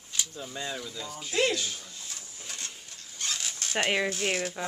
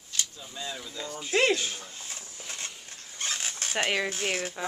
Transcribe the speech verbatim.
What does it matter with those kids? Is that your review of our